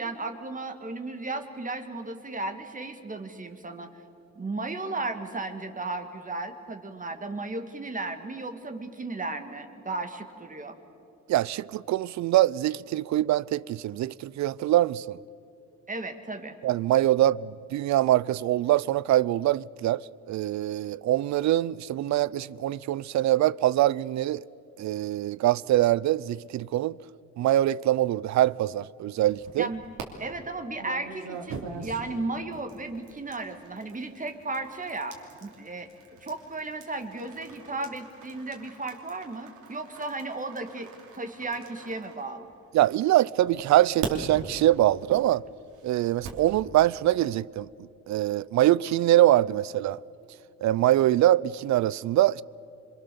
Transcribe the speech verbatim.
Yani aklıma önümüz yaz plaj modası geldi. Şeyi danışayım sana. Mayolar mı sence daha güzel kadınlarda? Mayokiniler mi yoksa bikiniler mi daha şık duruyor? Ya şıklık konusunda Zeki Triko'yu ben tek geçerim. Zeki Triko'yu hatırlar mısın? Evet tabii. Yani mayoda dünya markası oldular, sonra kayboldular, gittiler. Ee, onların işte bundan yaklaşık on iki on üç sene evvel pazar günleri e, gazetelerde Zeki Triko'nun mayo reklamı olurdu her pazar özellikle. Yani, evet ama bir erkek için yani mayo ve bikini arasında hani biri tek parça ya e, çok böyle mesela göze hitap ettiğinde bir fark var mı? Yoksa hani oradaki taşıyan kişiye mi bağlı? Ya illa ki tabii ki her şey taşıyan kişiye bağlıdır ama e, mesela onun ben şuna gelecektim. E, mayo kinleri vardı mesela. E, mayo ile bikini arasında